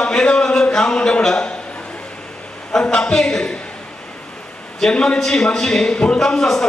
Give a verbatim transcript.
మేధావులందరూ com ఉంటే కూడా అది తప్పే. జన్మనిచ్చి మనిషిని పుడతాం వస్తాం.